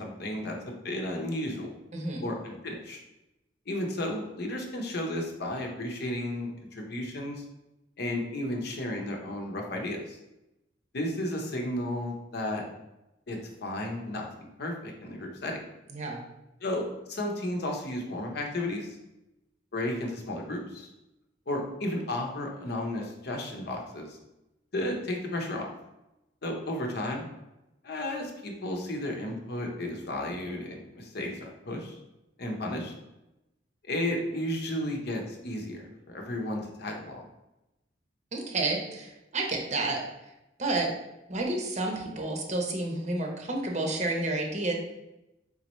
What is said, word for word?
something that's a bit unusual hmm or unfinished. Even so, leaders can show this by appreciating contributions and even sharing their own rough ideas. This is a signal that it's fine not to be perfect in the group setting. So, some teams also use warm up activities, break into smaller groups, or even offer anonymous suggestion boxes to take the pressure off. So, over time, as people see their input is valued and mistakes are pushed and punished, it usually gets easier for everyone to tag along. Okay, I get that. But why do some people still seem way more comfortable sharing their ideas?